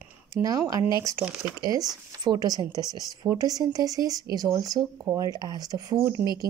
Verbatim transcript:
Now our next topic is photosynthesis. Photosynthesis is also called as the food making